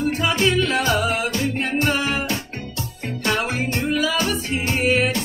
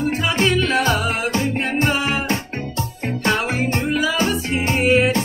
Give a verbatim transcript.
Talking love, remember how we knew love was here to